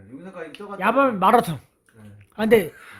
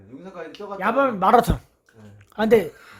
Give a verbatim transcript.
영상까지 떠가지고 야밤 마라톤. 네. 아 근데